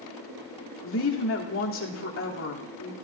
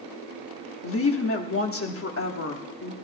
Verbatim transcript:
Leave him at once and forever.